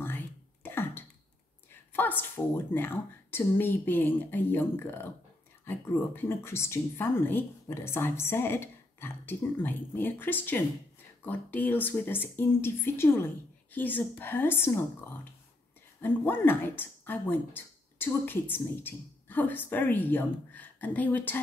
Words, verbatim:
my dad. Fast forward now to me being a young girl. I grew up in a Christian family, but as I've said, that didn't make me a Christian. God deals with us individually. He's a personal God. And one night I went to a kids' meeting. I was very young, and they were telling